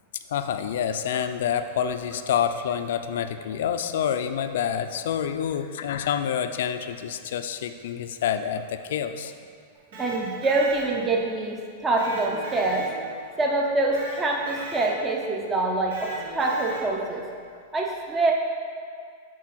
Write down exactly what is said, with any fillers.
Haha, yes, and the apologies start flowing automatically. Oh, sorry, my bad. Sorry, oops. And somewhere a janitor is just shaking his head at the chaos. And don't even get me started on stairs. Some of those campus staircases are like obstacle courses. I swear